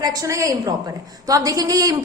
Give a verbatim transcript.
Fraction है या improper है। तो आप देखेंगे ये